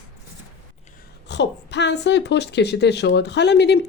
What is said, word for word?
خب پنسای پشت کشیده شد. حالا میریم